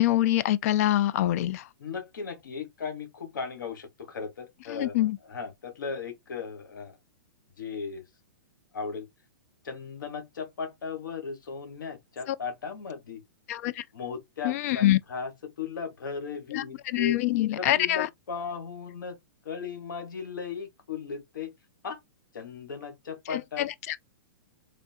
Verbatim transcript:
ओळी ऐकायला आवडेल. नक्की, नक्की. एक काय मी खूप गाणी गाऊ शकतो खरं तर. अ, हां, त्यातलं एक अ, जे आवडेल. चंदनाच्या पाटावर सोन्याच्या सो ताटामध्ये त्यावर मोत्याचा हं. घास तुला भरविते, भरविल. अरे तुला वाह! पाहून कळी माझी लई खुलते. हां, चंदनाच्या पाटा चंदनाच्या